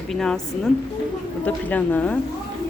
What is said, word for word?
binasının burada planı.